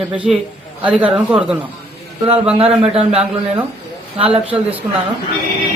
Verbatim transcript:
చెప్పేసి అధికారులను కోరుతున్నాం. తులాల బంగారం పెట్టాను బ్యాంకులో నేను నాలుగు లక్షలు తీసుకున్నాను.